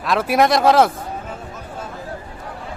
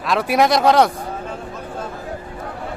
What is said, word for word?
আরো তিন হাজার খরচ।